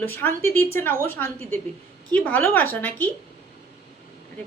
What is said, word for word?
শান্তি দিচ্ছে না, ও শান্তি দেবে। কি ভালোবাসা নাকি?